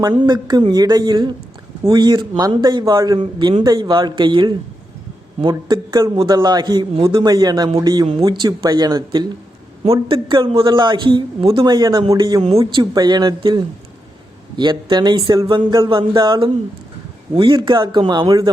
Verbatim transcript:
மண்ணுக்கும் இடையில் உயிர் மந்தை வாழும் விந்தை வாழ்க்கையில் மொட்டுக்கள் முதலாகி முதுமையென முடியும் மூச்சு பயணத்தில் மொட்டுக்கள் முதலாகி முதுமையென முடியும் மூச்சு பயணத்தில் எத்தனை செல்வங்கள் வந்தாலும் உயிர் காக்கும் அமிர்தம்